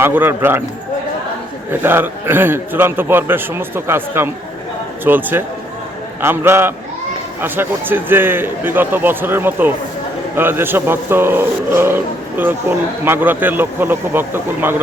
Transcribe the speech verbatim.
মাগুরার ব্র্যান্ড এটার চূড়ান্ত পর্বের সমস্ত কাজকাম চলছে। আমরা আশা করছি যে বিগত বছরের মতো যেসব ভক্ত কুল মাগুরাতে লক্ষ লক্ষ ভক্তকুল মাগুরা